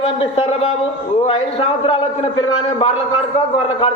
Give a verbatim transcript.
పంపిస్తారా బాబు? ఓ ఐదు సంవత్సరాలు వచ్చిన పిల్లగానే బార్ల కాడుకో గొర్రెల కాడుకో